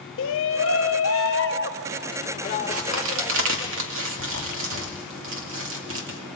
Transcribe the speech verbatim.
(no speech)